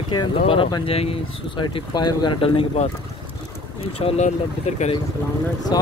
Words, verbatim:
दोबारा बन जाएंगी सोसाइटी पाए वगैरह डलने के बाद इंशाल्लाह अल्लाह बेहतर करेगा।